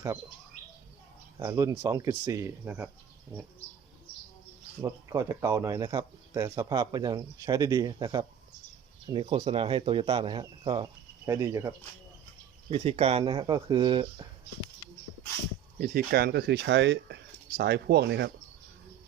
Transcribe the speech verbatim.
ครับรุ่น สองจุดสี่ นะครับรถก็จะเก่าหน่อยนะครับแต่สภาพก็ยังใช้ได้ดีนะครับอันนี้โฆษณาให้โตโยต้านะฮะก็ใช้ดีอยู่ครับวิธีการนะฮะก็คือวิธีการก็คือใช้สายพ่วงนี่ครับ